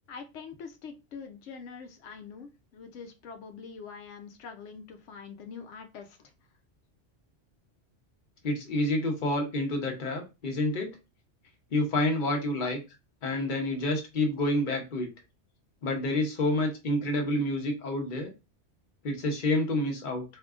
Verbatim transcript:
I tend to stick to genres I know, which is probably why I'm struggling to find the new artist. It's easy to fall into the trap, isn't it? You find what you like and then you just keep going back to it. But there is so much incredible music out there. It's a shame to miss out.